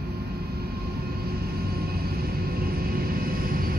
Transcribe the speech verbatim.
(no speech)